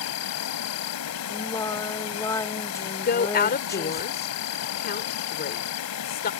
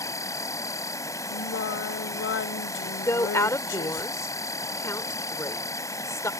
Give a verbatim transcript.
Go out of doors, count three. Stop.